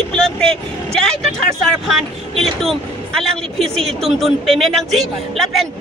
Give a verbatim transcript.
Plante jai ka thar sar phan ilitum alang li phisi ilitum dun payment ang ji lapen